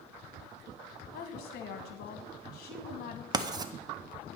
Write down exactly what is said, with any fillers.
Let her stay, Archibald. She will not...